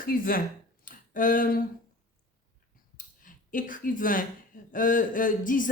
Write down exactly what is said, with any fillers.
écrivain, euh, écrivain, euh, euh, disant